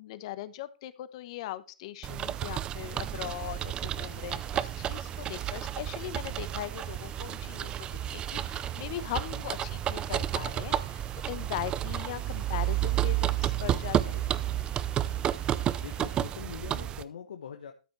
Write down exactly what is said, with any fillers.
घूमने जा रहे हैं, जब देखो तो ये आउट स्टेशन या फिर अब्रॉड जो घूम रहे हैं, उस चीज को देखकर स्पेशली मैंने देखा है कि लोगों को उन चीजों को देख के मे बी हम जो अचीव नहीं कर पा रहे हैं, तो एंजाइटी या कंपैरिजन के रिस्क बढ़ जाते हैं। बिल्कुल, सोशल मीडिया ने फोमो को बहुत ज़्यादा